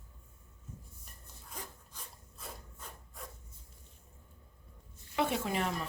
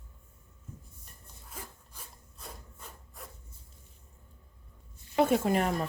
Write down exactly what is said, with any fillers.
Ok, kwenye ama